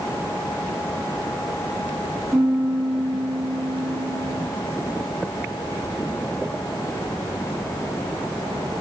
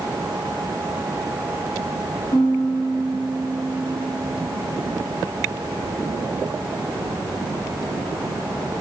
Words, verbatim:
(no speech)